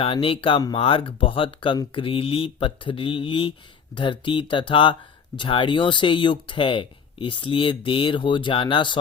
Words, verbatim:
जाने का मार्ग बहुत कंकरीली पथरीली धरती तथा झाड़ियों से युक्त है, इसलिए देर हो जाना